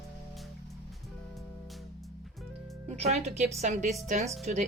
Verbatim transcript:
I'm trying to keep some distance to the